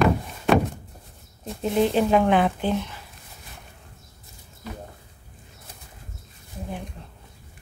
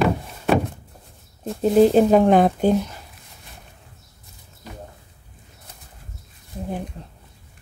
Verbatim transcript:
Pipiliin lang natin. Ayan.